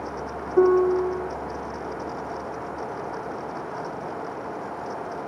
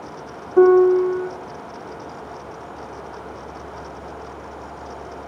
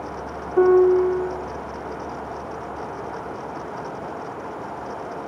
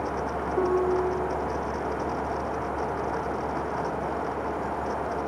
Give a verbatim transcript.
(no speech)